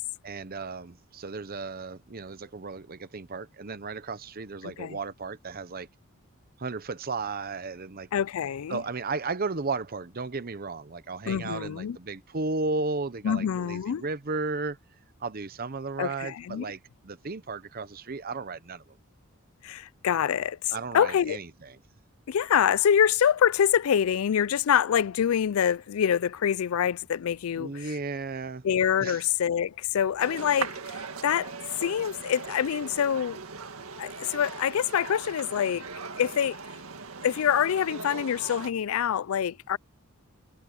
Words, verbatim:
And um, so there's a, you know, there's like a road, like a theme park, and then right across the street there's like a Okay. water park that has like hundred foot slide and like. So Okay. I mean, I, I go to the water park. Don't get me wrong. Like I'll hang out in like Mhm. the big pool. They got like the lazy Mhm. river. I'll do some of the rides, but Okay. like the theme park across the street, I don't ride none of them. Got it. I don't ride Okay. anything. Yeah, so you're still participating, you're just not, like, doing the, you know, the crazy rides that make you Yeah. scared or sick. So, I mean, like, that seems it I mean, so I so I guess my question is, like, if they if you're already having fun and you're still hanging out, like, are